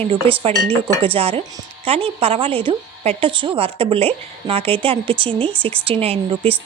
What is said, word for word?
Nine rupees పడింది ఒక్కొక్క జారు, కానీ పర్వాలేదు పెట్టచ్చు, వర్తబులే. నాకైతే అనిపించింది సిక్స్టీ నైన్ రూపీస్